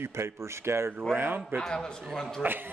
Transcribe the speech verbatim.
few papers scattered around, well, but I was going through